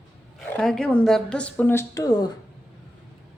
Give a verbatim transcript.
ಹಾಗೆ ಒಂದು ಅರ್ಧ ಸ್ಪೂನಷ್ಟು